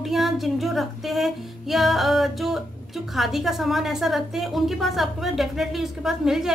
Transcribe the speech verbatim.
रोटियाँ जिन जो रखते हैं या जो जो खादी का सामान ऐसा रखते हैं उनके पास आपके पास डेफिनेटली उसके पास मिल जाए।